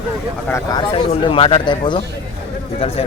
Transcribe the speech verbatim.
అక్కడ car side ఉండి మాట్లాడితే అయిపోదు ఇతర సైడ్